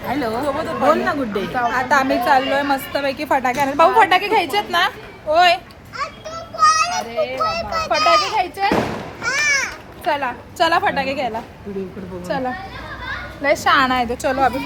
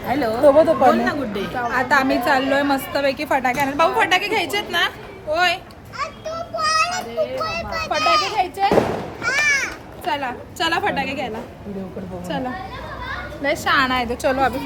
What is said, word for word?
Hello बोल ना गुड्डे. आता आम्ही चाललोय मस्तपैकी फटाके आणायला. भाऊ फटाके घ्यायचेत ना? होय फटाके घ्यायचे. चला चला फटाके घ्यायला चला. लय शहाणा आहे तो. चलो अभी